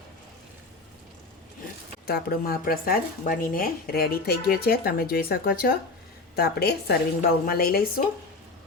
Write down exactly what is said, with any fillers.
તો આપણો મહાપ્રસાદ બનીને રેડી થઈ ગયો છે, તમે જોઈ શકો છો। તો આપણે સર્વિંગ બાઉલમાં લઈ લઈશું।